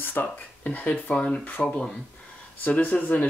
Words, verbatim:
stuck in headphone problem. So this is an